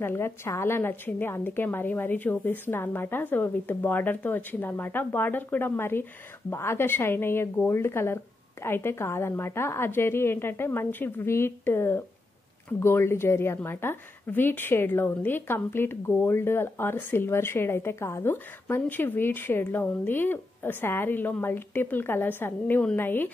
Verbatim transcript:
పర్సనల్గా చాలా నచ్చింది, అందుకే మరీ మరీ చూపిస్తున్నాను అనమాట. సో విత్ బార్డర్తో వచ్చింది అనమాట. బార్డర్ కూడా మరీ బాగా షైన్ అయ్యే గోల్డ్ కలర్ అయితే కాదనమాట. ఆ జరీ ఏంటంటే మంచి వీట్ గోల్డ్ జరీ అనమాట. వీట్ షేడ్లో ఉంది, complete gold or silver shade అయితే కాదు, మంచి వీట్ షేడ్లో ఉంది. శారీలో మల్టిపుల్ కలర్స్ అన్నీ ఉన్నాయి.